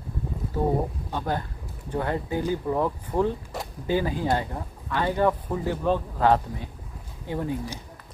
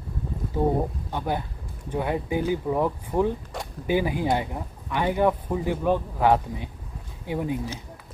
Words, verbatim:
तो अब जो है डेली ब्लॉग फुल डे नहीं आएगा, आएगा फुल डे ब्लॉग रात में, इवनिंग में।